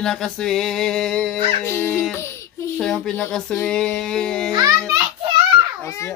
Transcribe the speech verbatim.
Pinaka-sweet. Siya yung pinaka-sweet.